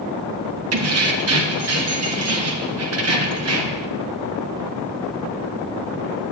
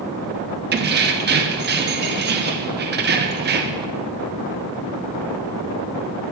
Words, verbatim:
(no speech)